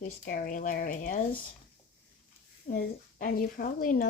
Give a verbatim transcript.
Scary Larry is. And you probably know